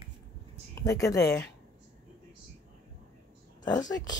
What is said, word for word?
Look at there. Those are cute.